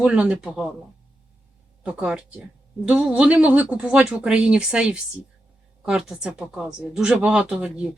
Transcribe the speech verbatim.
Вольно непогано по карті. Вони могли купувати в Україні все і всіх. Карта це показує. Дуже багато годів.